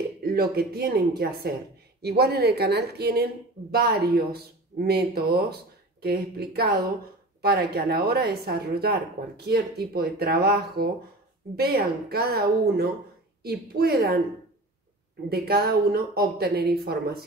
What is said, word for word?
lo que tienen que hacer. Igual en el canal tienen varios métodos que he explicado para que a la hora de desarrollar cualquier tipo de trabajo vean cada uno y puedan de cada uno obtener información.